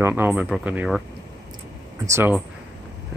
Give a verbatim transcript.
don't know, I'm in Brooklyn, New York. And so